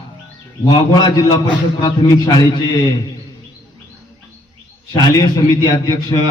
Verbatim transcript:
वाघोळा जिल्हा परिषद प्राथमिक शाळेचे शालेय समिती अध्यक्ष